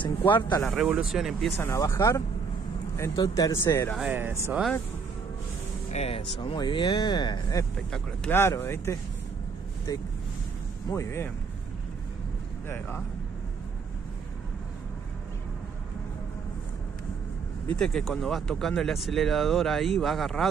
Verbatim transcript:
En cuarta, las revoluciones empiezan a bajar. Entonces, tercera, eso, ¿eh? Eso, muy bien. Espectacular, claro, ¿viste? Te... Muy bien. Ahí va. Viste que cuando vas tocando el acelerador ahí va agarrado.